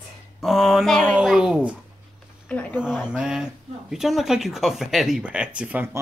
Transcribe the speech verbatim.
Oh no! Wet. No, it doesn't oh look man, no. You don't look like you got very wet, if I'm honest.